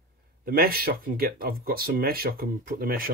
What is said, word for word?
the mesh, I can get, I've got some mesh, I can put the mesh on.